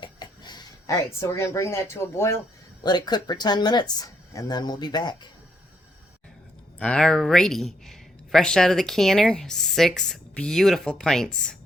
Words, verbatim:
All right, so we're going to bring that to a boil, let it cook for ten minutes, and then we'll be back. Alrighty, fresh out of the canner, six beautiful pints.